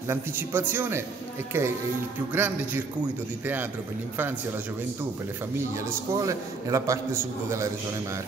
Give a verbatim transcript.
L'anticipazione è che è il più grande circuito di teatro per l'infanzia, la gioventù, per le famiglie e le scuole nella parte sud della regione Marche.